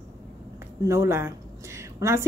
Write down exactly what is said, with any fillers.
No lie. When I see